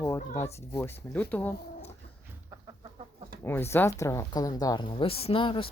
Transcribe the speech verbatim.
двадцять восьме лютого. Ось завтра календарна весна розпочнеться.